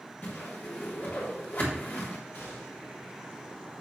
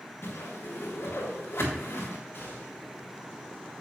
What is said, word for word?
(no speech)